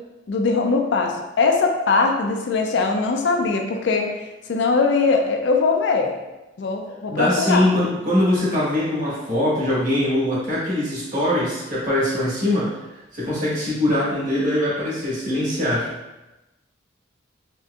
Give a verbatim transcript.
do derrubo no passo. Essa parte de silenciar eu não sabia, porque senão eu ia, eu vou ver, vou, vou Dá sim, procurar. quando quando você tá vendo uma foto de alguém ou até aqueles stories que aparecem lá em cima, você consegue segurar com o dedo e vai aparecer silenciar.